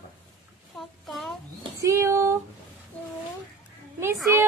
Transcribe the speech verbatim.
See you. Miss you.